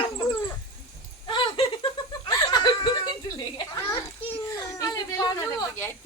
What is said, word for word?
Ako na yung tuloy.